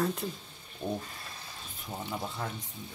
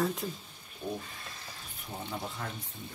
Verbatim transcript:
Of, soğana bakar mısın?